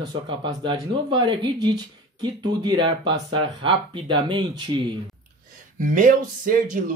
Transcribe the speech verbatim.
a sua capacidade de inovar e acredite que tudo irá passar rapidamente. Meu ser de luz.